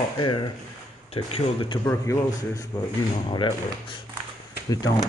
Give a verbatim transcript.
air to kill the tuberculosis, but you know how that works. It don't.